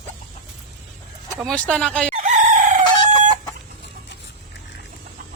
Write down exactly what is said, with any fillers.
Kumusta na kayo?